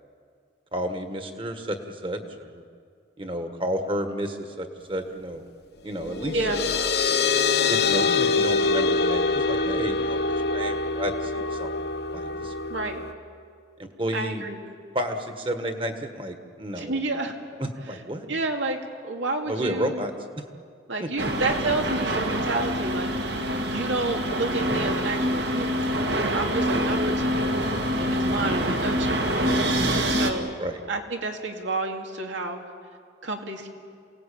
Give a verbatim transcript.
Call me Mister such and such, or, you know, call her Missus such and such, you know, you know, at least Yeah. get to know you if you don't remember the name. It's like, hey, you know, what's your name? I'm glad to see you, something like this. Right. I Employee agree. five, six, seven, eight, nine, ten. Like, no. Yeah. Like, what? Yeah, like, why Like, would we're you robots. like, you that tells me your mentality, like, you don't look at me as an actual human. Like, I'm just a number to you in this line of production. So, Right. I think that speaks volumes to how companies